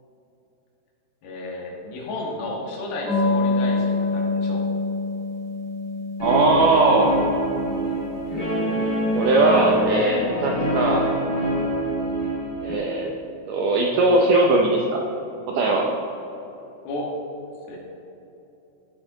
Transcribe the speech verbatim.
えー、日本の初代総理大臣は誰でしょう？ああ、これは、えー、確か、えーっと、伊藤博文でした。答えは。お、失礼。